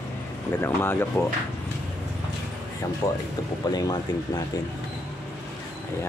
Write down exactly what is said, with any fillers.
Magandang umaga po. Yan po, ito po pala yung mga tent natin. Ayan.